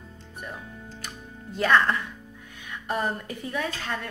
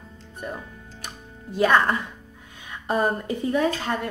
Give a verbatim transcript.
So, yeah. Um, if you guys haven't